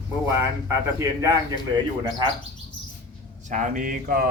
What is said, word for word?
เมื่อวานปลาตะเพียนย่างยังเหลืออยู่นะครับเช้านี้ก็